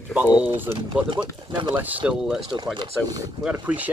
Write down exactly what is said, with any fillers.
bottles and but, but nevertheless still uh, still quite good. So we gotta appreciate